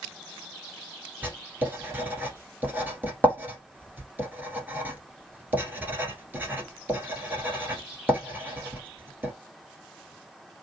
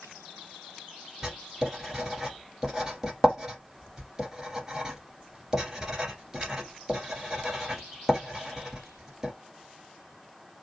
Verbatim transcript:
(no speech)